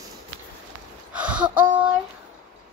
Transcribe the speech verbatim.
और